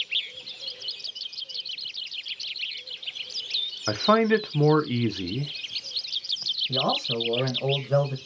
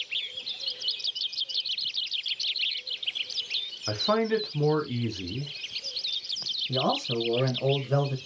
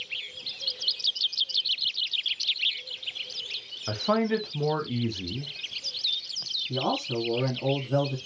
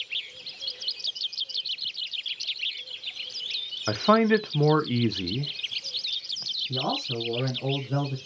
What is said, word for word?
I find it more easy. He also wore an old velvet